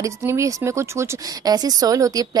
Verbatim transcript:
जितनी भी इसमें कुछ कुछ ऐसी सॉइल होती है